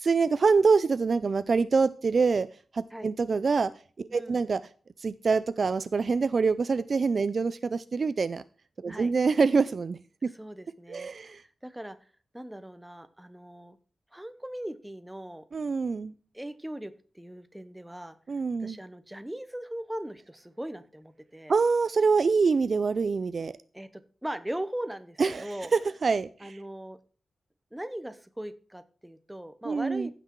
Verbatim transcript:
普通になんかファン同士だとなんかまかり通ってる発はい。言とかが、意外とうん。なんかツイッターとか、ま、そこら辺で掘り起こされて、変な炎上の仕方してるみたいなとかはい。全然ありますもんね。そうですね。だから、なんだろうな、あの、ファンコミュニティのうんうん。影響力っていう点では、うん。私あのジャニーズふファンの人すごいなって思ってあて。あ、それはいい意味で悪い意味で。えっと、ま、両方なんですけど、はい。あの、何がすごいかっていうと、ま、悪いっうん。